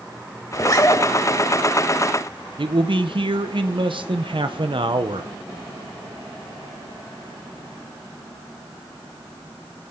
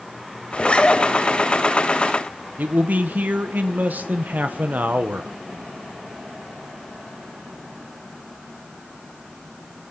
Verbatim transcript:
It will be here in less than half an hour.